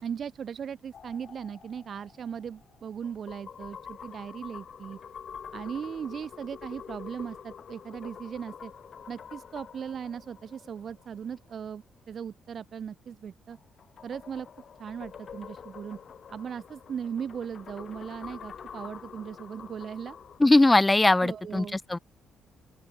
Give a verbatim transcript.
आणि ज्या छोट्या-छोट्या ट्रिक्स सांगितल्या ना, की नाही का आरशामध्ये बघून बोलायचं, छोटी डायरी लिहायची आणि जे सगळे काही प्रॉब्लेम असतात, एखादा डिसिजन असेल, नक्कीच तो आपल्याला आहे ना स्वतःशी संवाद साधूनच अ, त्याचं उत्तर आपल्याला नक्कीच भेटतं. खरंच मला खूप छान वाटलं तुमच्याशी बोलून. आपण असंच नेहमी बोलत जाऊ. मला नाही का खूप आवडतं तुमच्यासोबत बोलायला. मलाही हो, आवडतं हो. तुमच्यासोबत